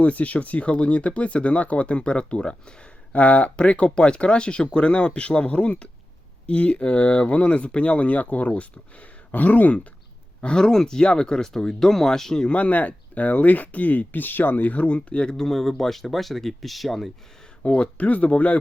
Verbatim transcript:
що в цій холодній теплиці одинакова температура. Прикопати краще, щоб коренева пішла в ґрунт і воно не зупиняло ніякого росту. Ґрунт. Ґрунт я використовую домашній. У мене легкий піщаний ґрунт, як думаю ви бачите. Бачите, такий піщаний. От. Плюс додаю